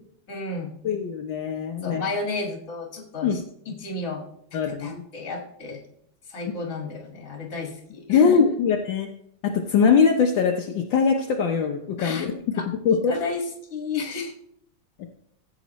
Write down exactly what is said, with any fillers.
うん。いいよね。そう、マね。ヨネーズとちょっとうん。一味をタタタっある。てやって最高なんだよね。あれ大好き。うんいいよね。あと、つまみだとしたら私、イカ焼きとかもよく浮かんでるけあ、イカど。大好き。